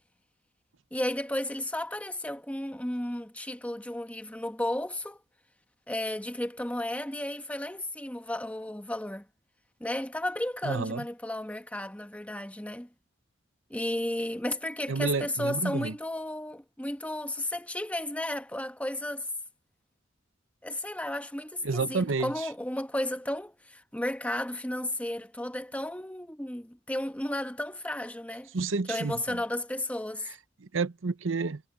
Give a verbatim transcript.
E aí depois ele só apareceu com um título de um livro no bolso, é, de criptomoeda, e aí foi lá em cima o, va- o valor, né? Ele tava brincando de Aham. manipular o mercado, na verdade, né? E, mas por quê? Eu Porque me as le- pessoas lembro são muito, muito. muito suscetíveis, né? A coisas, é, sei lá, eu acho muito esquisito. Como Exatamente. uma coisa tão, o mercado financeiro todo é tão, tem um, um lado tão frágil, né? Que é o Suscetível. emocional das pessoas. É porque